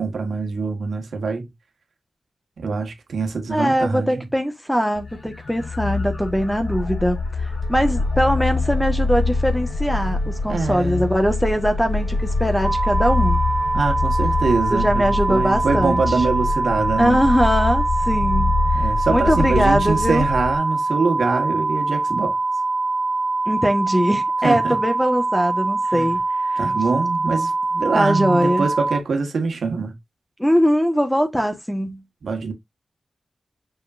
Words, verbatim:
comprar mais jogo, né? Você vai. Eu acho que tem essa É, vou ter que desvantagem. pensar, vou ter que pensar, ainda tô bem na dúvida. Mas pelo menos você me ajudou a diferenciar os consoles. É. Agora eu sei exatamente o que esperar de cada um. Ah, com Isso certeza. já me ajudou Foi, foi bom para dar uma bastante. elucidada, né? Aham, sim. É, só para Muito assim, para a gente obrigada, viu? encerrar no seu lugar, eu iria de Xbox. Entendi. É, tô bem balançada, não sei. Tá bom? Mas vê Tá, lá, joia. depois qualquer coisa você me chama. Uhum, vou voltar, sim. Pode